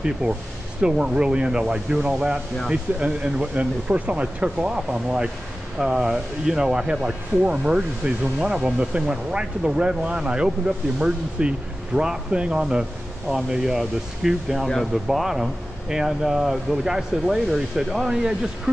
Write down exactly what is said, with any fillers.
people still weren't really into like doing all that. Yeah. He said, and, and, and the first time I took off, I'm like, uh, you know, I had like four emergencies, and one of them, the thing went right to the red line. I opened up the emergency drop thing on the on the uh, the scoop down yeah. to the bottom, and uh, the guy said later, he said, oh yeah, just cruise